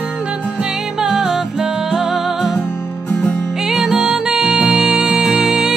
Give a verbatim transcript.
(no speech)